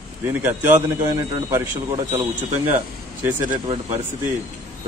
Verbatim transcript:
దీనికి అత్యాధునికమైనటువంటి పరీక్షలు కూడా చాలా ఉచితంగా చేసేటటువంటి పరిస్థితి